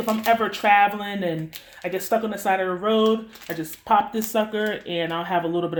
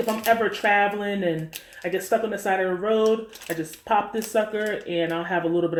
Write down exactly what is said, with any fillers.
if I'm ever traveling and I get stuck on the side of the road, I just pop this sucker and I'll have a little bit